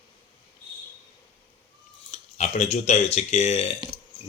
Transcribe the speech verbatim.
આપણે જોતા હોઈએ છીએ કે